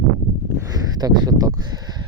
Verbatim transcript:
Так що так.